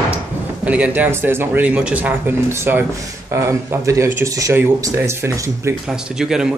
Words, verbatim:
And again, downstairs not really much has happened, so um, that video is just to show you upstairs finished and completely plastered. You'll get a much